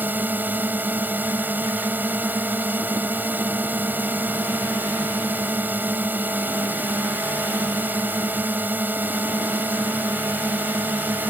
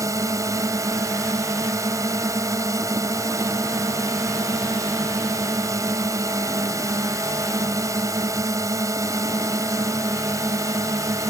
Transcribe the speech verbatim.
(no speech)